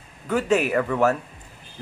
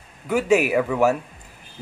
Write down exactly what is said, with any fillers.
Good day, everyone.